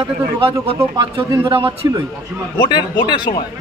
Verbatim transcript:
সাথে তো যোগাযোগ গত পাঁচ ছ দিন ধরে আমার ছিলই ভোটের ভোটের সময়